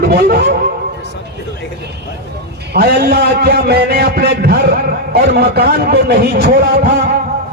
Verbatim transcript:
बोल रहा हाय अल्लाह, क्या मैंने अपने घर और मकान को नहीं छोड़ा था?